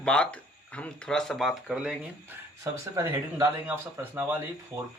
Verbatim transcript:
बात हम थोड़ा सा बात कर लेंगे। सबसे पहले हेडिंग डालेंगे आप सब प्रश्नावली फोर